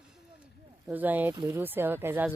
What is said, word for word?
તો જો અહીંયા એટલું રૂસે હવે કઈ જાજુ